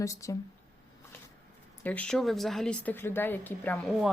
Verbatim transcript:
Якщо ви взагалі з тих людей, які прям, о,